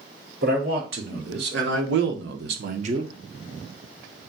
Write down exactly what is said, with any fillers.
But I want to know this, and I will know this, mind you.